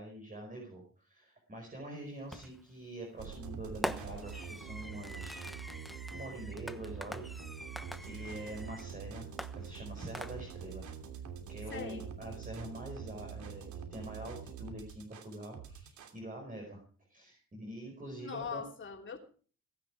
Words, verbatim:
e já nevou. Mas tem uma região sim que é próximo do, da Nevada, acho que são umas uma hora e meia, duas horas, e é uma serra que se chama Serra da Estrela, que é o, a serra mais é, que tem a maior altitude aqui em Portugal, e lá neva. E inclusive. Nossa, meu